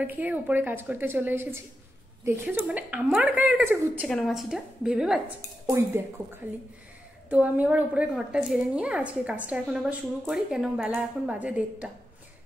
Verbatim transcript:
খেয়ে উপরে কাজ করতে চলে এসেছি। দেখেছো মানে আমার গায়ের কাছে ঘুরছে কেন মাছিটা, ভেবে পাচ্ছি, ওই দেখো খালি। তো আমি আবার উপরে ঘরটা ঝেড়ে নিয়ে আজকে কাজটা এখন আবার শুরু করি, কেন বেলা এখন বাজে দেড়টা।